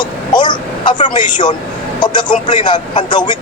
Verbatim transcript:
or affirmation of the complainant and the witness